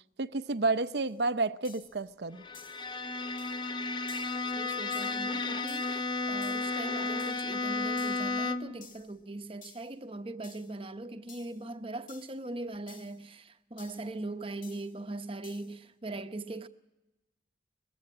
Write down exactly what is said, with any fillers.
फिर किसी बड़े से एक बार बैठ के डिस्कस करूँ। दिक्कत होगी, इससे अच्छा है कि तुम अभी बजट बना लो, क्योंकि ये बहुत बड़ा फंक्शन होने वाला है, बहुत सारे लोग आएंगे, बहुत सारी वैरायटीज के